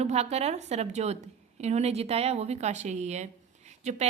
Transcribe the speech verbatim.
भाकर और सरबजोत इन्होंने जिताया वो भी काशे ही है। जो